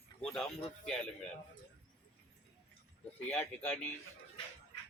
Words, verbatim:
गोदामृत प्यायला मिळालं. जसं या ठिकाणी